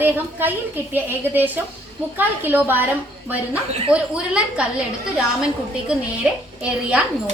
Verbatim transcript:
അദ്ദേഹം കയ്യിൽ കിട്ടിയ ഏകദേശം മുക്കാൽ കിലോ ഭാരം വരുന്ന ഒരു ഉരുളൻ കല്ലെടുത്ത് രാമൻകുട്ടിക്ക് നേരെ എറിയാൻ നോക്കി.